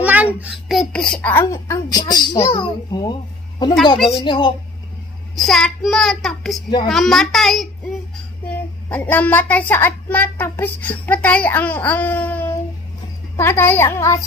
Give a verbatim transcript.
Man, pipis ang ang bagyo. Oh. Anong tapos, gagawin niya, Hawk? Sa atma, tapos namatay. Namatay sa atma, tapos patay ang ang patay ang